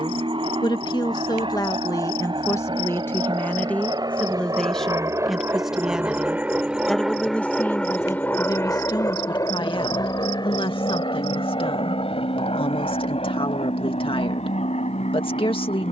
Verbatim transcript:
would appeal so loudly and forcibly to humanity, civilization, and Christianity that it would really seem as if the very stones would cry out unless something was done. Almost intolerably tired, but scarcely